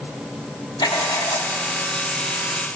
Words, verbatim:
(no speech)